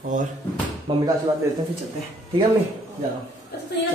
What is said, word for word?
और मम्मी का आशीर्वाद लेते हैं फिर चलते हैं। ठीक है मम्मी, जा रहा हूँ।